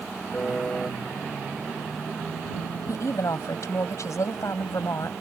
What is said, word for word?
He even offered to mortgage his little farm in Vermont